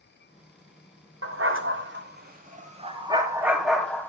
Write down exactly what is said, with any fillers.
(no speech)